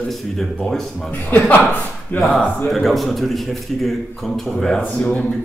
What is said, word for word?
ist wie der Beuys mal. Ja, ja, ja, da gab es natürlich heftige Kontroversen im